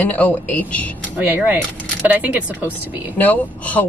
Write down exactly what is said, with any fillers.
N O H. Oh yeah, you're right. But I think it's supposed to be. No, ho.